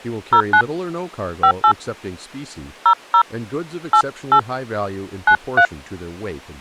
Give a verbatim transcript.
He will carry little or no cargo, excepting specie, and goods of exceptionally high value in proportion to their weight and